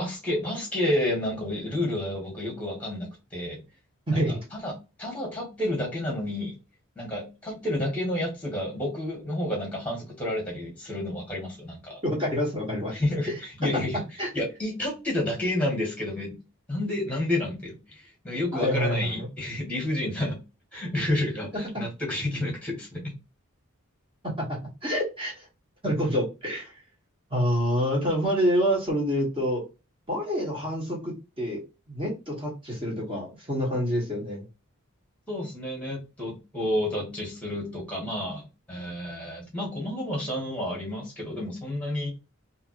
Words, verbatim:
バスケ、バスケなんかもルールは僕よくわかんなくて、なんかはい。ただ、ただ立ってるだけなのに、なんか立ってるだけのやつが僕の方がなんか反則取られたりするの分かります？なんか。わかります、わかります。いやいやいや、いや、い立ってただけなんですけどね、なんで、なんでなんて、なんかよくわからない理不尽なルールが納得できなくてですね。なるほど。ああ、ただバレーはそれで言うと、バレーの反則ってネットタッチするとか、そんな感じですよね。そうですね、ネットをタッチするとか、まあ、えー、まあ、細々したのはありますけど、でもそんなに